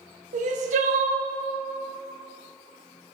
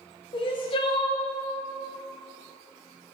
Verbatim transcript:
(no speech)